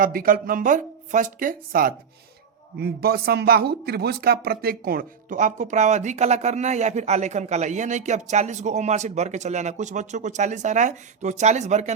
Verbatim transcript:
विकल्प number first के साथ। समबाहु त्रिभुज का प्रत्येक कोण, तो आपको प्रावधानिक कला करना है या फिर आलेखन कला। ये नहीं कि अब चालीस को ओ मार्कशीट भर के चले आना। कुछ बच्चों को चालीस आ रहा है तो चालीस भर के